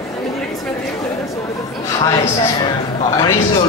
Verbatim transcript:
Hi, what is your